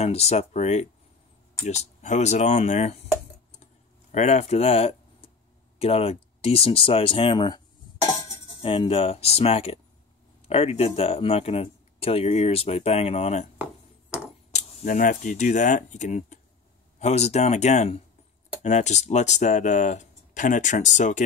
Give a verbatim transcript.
to separate. Just hose it on there. Right after that, get out a decent sized hammer and uh, smack it. I already did that. I'm not going to kill your ears by banging on it. Then after you do that, you can hose it down again, and that just lets that uh, penetrant soak in.